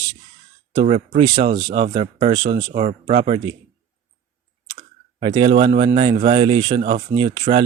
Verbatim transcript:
to reprisals of their persons or property. Article one nineteen, violation of neutrality.